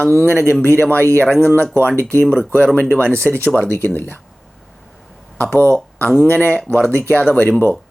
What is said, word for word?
അങ്ങനെ ഗംഭീരമായി ഇറങ്ങുന്ന ക്വാണ്ടിറ്റിയും റിക്വയർമെൻറ്റും അനുസരിച്ച് വർദ്ധിക്കുന്നില്ല. അപ്പോൾ അങ്ങനെ വർദ്ധിക്കാതെ വരുമ്പോൾ